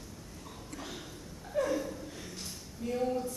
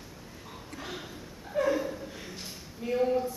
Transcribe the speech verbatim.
מיעוץ.